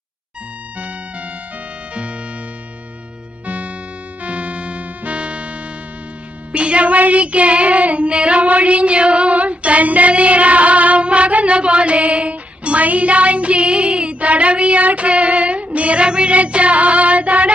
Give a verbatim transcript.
പിഴവഴിക്ക് നിറമൊഴിഞ്ഞു തന്റെ നിറമകന്ന പോലെ മൈലാഞ്ചി തടവിയർക്ക് നിറപിഴച്ച തട